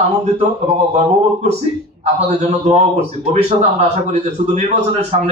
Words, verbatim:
আনন্দিত এবং গর্ববোধ করছি, আপনাদের জন্য দোয়াও করছি। ভবিষ্যতে আমরা আশা করি যে শুধু নির্বাচনের সামনে